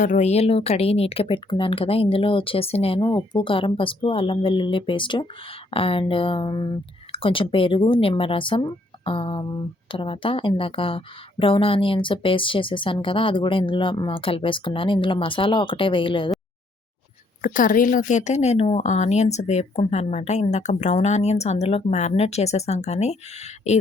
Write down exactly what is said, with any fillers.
రొయ్యలు కడిగి నీట్గా పెట్టుకున్నాను కదా, ఇందులో వచ్చేసి నేను ఉప్పు, కారం, పసుపు, అల్లం వెల్లుల్లి పేస్ట్ అండ్ కొంచెం పెరుగు, నిమ్మరసం, తర్వాత ఇందాక బ్రౌన్ ఆనియన్స్ పేస్ట్ చేసేసాను కదా, అది కూడా ఇందులో కలిపేసుకున్నాను. ఇందులో మసాలా ఒకటే వేయలేదు. ఇప్పుడు కర్రీలోకి అయితే నేను ఆనియన్స్ వేపుకుంటున్నాను అనమాట. ఇందాక బ్రౌన్ ఆనియన్స్ అందులోకి మ్యారినేట్ చేసేసాం, కానీ